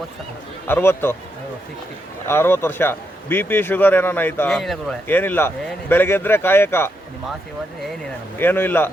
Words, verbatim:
ಅರವತ್ತು ಅರವತ್ತು ವರ್ಷ. ಬಿ ಪಿ ಶುಗರ್ ಏನಾನ ಆಯ್ತಾ? ಏನಿಲ್ಲ. ಬೆಳಗ್ಗೆ ಎದ್ರೆ ಕಾಯಕ ಏನು ಇಲ್ಲ.